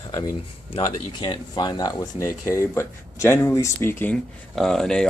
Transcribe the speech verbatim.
I mean, not that you can't find that with an A K, but generally speaking, uh, an A